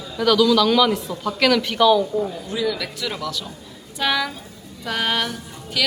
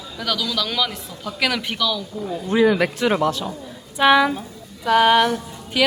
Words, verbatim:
나 너무 낭만 있어. 밖에는 비가 오고 우리는 맥주를 마셔. 짠! 짠!